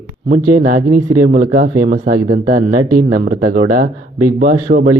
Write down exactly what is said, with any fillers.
ಮುಂಚೆ ನಾಗಿನಿ ಸೀರಿಯಲ್ ಮೂಲಕ ಫೇಮಸ್ ಆಗಿದ್ದಂಥ ನಟಿ Namrata Gowda big boss show ಬಳಿ